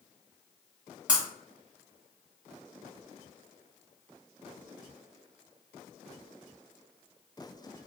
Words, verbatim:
(no speech)